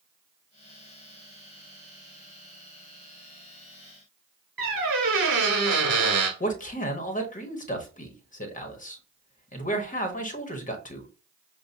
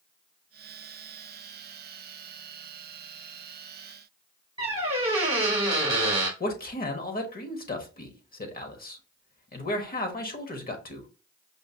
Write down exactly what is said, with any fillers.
"What can all that green stuff be?" said Alice. "And where have my shoulders got to?"